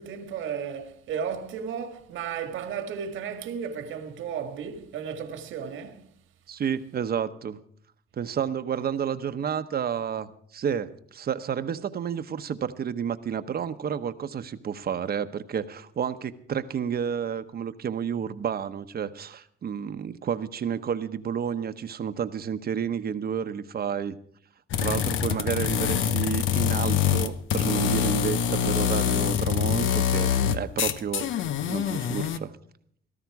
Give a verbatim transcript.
Il tempo è, è ottimo, ma hai parlato di trekking perché è un tuo hobby, è una tua passione? Sì, esatto. Pensando, guardando la giornata, sì, sa- sarebbe stato meglio forse partire di mattina, però ancora qualcosa si può fare, eh, perché ho anche trekking, eh, come lo chiamo io, urbano, cioè mh, qua vicino ai colli di Bologna ci sono tanti sentierini che in due ore li fai. Tra l'altro poi magari arriveresti in alto, per non dire in vetta, per orario tramonto, che è proprio una tua furta.